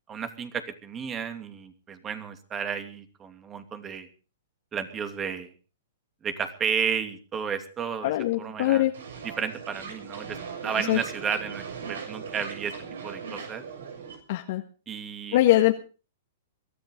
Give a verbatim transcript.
a una finca que tenían y, pues, bueno, estar ahí con un montón de plantíos de de café y todo esto, de cierta Órale, qué forma era padre. diferente para mí, ¿no? Yo O estaba en una sea ciudad en la que, pues, nunca viví este tipo de cosas Ajá. No, y ya de